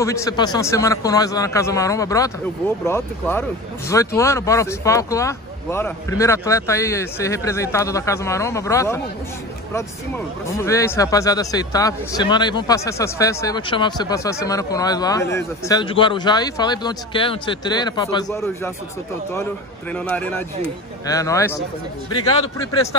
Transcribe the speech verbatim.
Convite pra você passar uma semana com nós lá na Casa Maromba, brota? Eu vou, broto, claro. dezoito anos, bora pros palcos lá? Bora. Primeiro atleta aí, ser representado da Casa Maromba, brota? Vamos, brota sim, mano. Vamos ver aí se a rapaziada aceitar. Semana aí, vamos passar essas festas aí, vou te chamar pra você passar a semana com nós lá. Beleza. Você é de Guarujá aí? Fala aí de onde você quer, onde você treina. Sou rapaz... do Guarujá, sou do Santo Antônio, treinando na Arena Gym. É, nóis. Obrigado por emprestar.